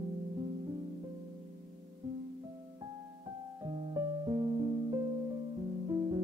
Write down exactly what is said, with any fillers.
(no speech)